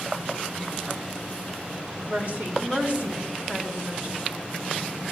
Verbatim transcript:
Mercy, mercy.